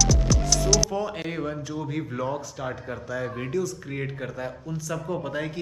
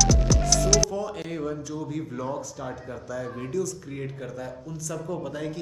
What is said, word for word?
so for anyone जो भी vlog start करता है, वीडियोस क्रिएट करता है, उन सबको पता है कि